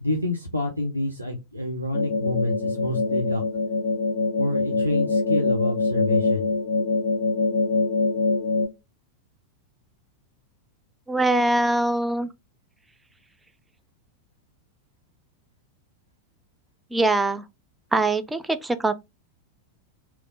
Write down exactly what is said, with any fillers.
Do you think spotting these i- ironic moments is mostly luck or a trained skill of observation? Well, yeah, I think it's a co-